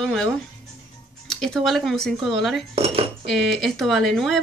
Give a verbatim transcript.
nuevo. Esto vale como cinco dólares. Eh, esto vale nueve.